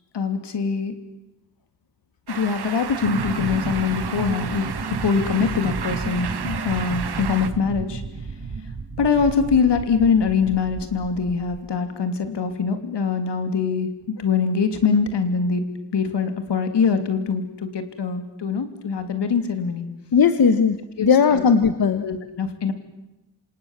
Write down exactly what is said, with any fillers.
I would say you have that opportunity to know someone beforehand, before you commit to that person uh, in form of marriage. But I also feel that even in arranged marriage now they have that concept of, you know uh, now they do an engagement and then they wait for for a year to to to get uh, to you know to have that wedding ceremony. Yes, yes, yes. It gives There are the some people. couple enough enough.